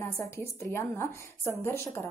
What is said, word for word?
साठी स्त्रियांना संघर्ष करावा